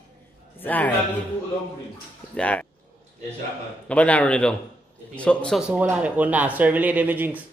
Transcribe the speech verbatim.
Alright. Alright. Yes, sir. Apa na ron nito? So, so, so wala. Una, sir, really, dami drinks.